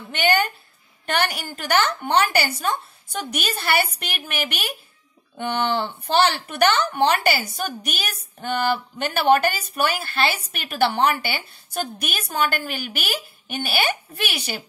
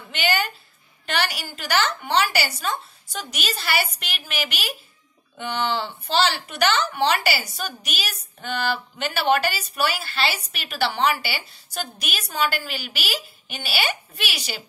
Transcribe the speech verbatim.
may turn into the mountains, no? So these high speed may be uh, fall to the mountains. So these, uh, when the water is flowing high speed to the mountain, so these mountain will be in a V shape.